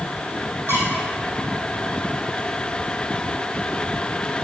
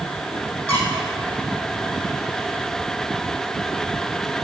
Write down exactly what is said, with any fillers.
(no speech)